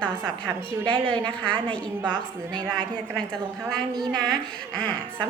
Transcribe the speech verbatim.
ต่อสอบถามคิวได้เลยนะคะในอินบ็อกซ์หรือในไลน์ที่กำลังจะลงข้างล่างนี้นะอ่า